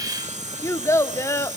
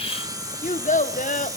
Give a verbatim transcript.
You go, girl.